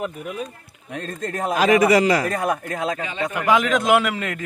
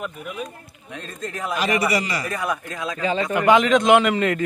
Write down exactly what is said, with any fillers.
আর এডি দেন না এডি হালা এডি হালা বালিটা লন এমনি এডি